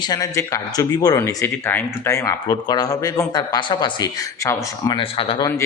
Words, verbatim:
কমিশনের যে কার্য বিবরণী সেটি টাইম টু টাইম আপলোড করা হবে এবং তার পাশাপাশি মানে সাধারণ যে